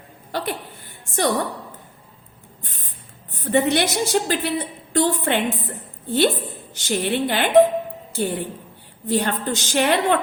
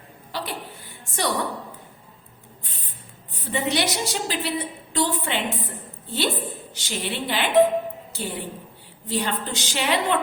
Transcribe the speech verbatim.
Okay, so the relationship between two friends is sharing and caring. We have to share what